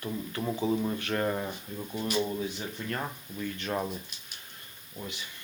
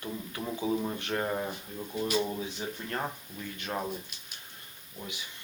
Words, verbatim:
Тому, тому коли ми вже евакуювалися з Ірпеня, виїжджали, ось,